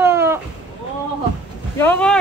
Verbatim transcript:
やばい。